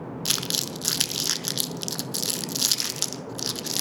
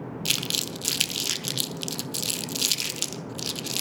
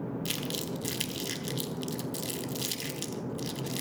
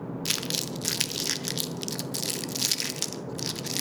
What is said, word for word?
(no speech)